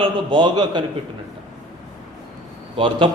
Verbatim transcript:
బాగా కనిపెట్టినట్ట వారు